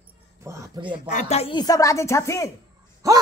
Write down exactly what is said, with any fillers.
बाप रे बाप। ई सब राजे छथिन।